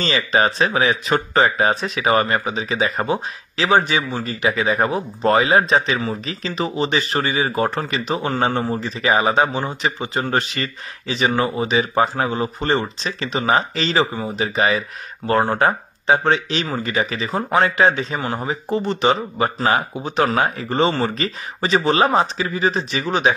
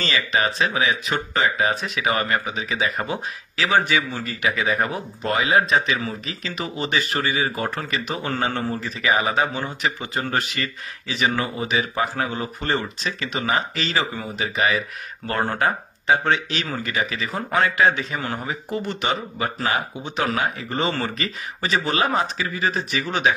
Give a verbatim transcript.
একটা আছে, মানে ছোট্ট একটা আছে, সেটাও আমি আপনাদেরকে দেখাবো। এবার যে মুরগিটাকে দেখাবো ব্রয়লার জাতের মুরগি, কিন্তু ওদের শরীরের গঠন কিন্তু অন্যান্য মুরগি থেকে আলাদা। মনে হচ্ছে প্রচন্ড শীত, এই জন্য ওদের পাখনাগুলো ফুলে উঠছে, কিন্তু না, এইরকম ওদের গায়ের বর্ণটা। তারপরে এই মুরগিটাকে দেখুন, অনেকটা দেখে মনে হবে কবুতর, বাট না, কবুতর না, এগুলোও মুরগি। ওই যে বললাম আজকের ভিডিওতে যেগুলো দেখা